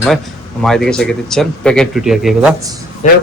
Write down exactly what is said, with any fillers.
মা এদিকে শেখে দিচ্ছেন প্যাকেট রুটি আর কি এগুলা।